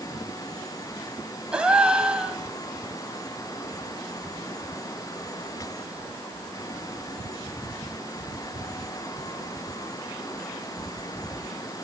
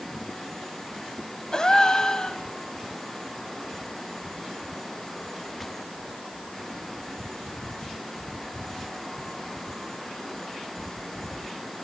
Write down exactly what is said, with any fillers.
(no speech)